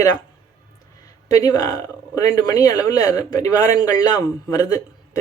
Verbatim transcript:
பெரிவா ரெண்டு மணி அளவில் பரிவாரங்கள்லாம் வருது.